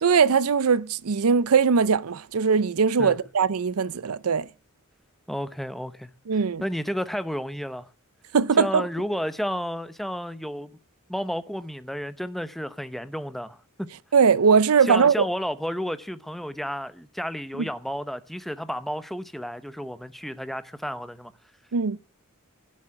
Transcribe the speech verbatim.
对，他就是已经可以这么讲吧，就是已经是我的家庭一份子了。对，OK OK，那嗯，你这个太不容易了。像如果像像有猫毛过敏的人，真的是很严重的。对，我是反正像像我，我老婆如果去朋友家，家里有养猫的，即使她把猫收起来，就是我们去她家吃饭或者什么，嗯